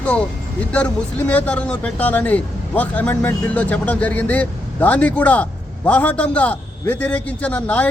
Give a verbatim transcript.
ఇద్దరు ముస్లిమేతరులను పెట్టాలని వక్ఫ్ అమెండ్మెంట్ బిల్లో చెప్పడం జరిగింది. దాన్ని కూడా బాహాటంగా వ్యతిరేకించిన నాయకుడు